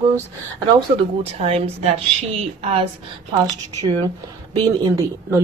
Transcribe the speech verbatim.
and also the good times that she has passed through being in the